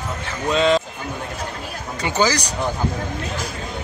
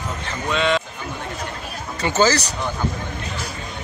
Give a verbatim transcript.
الحمد لله. كان كويس؟ اه الحمد لله.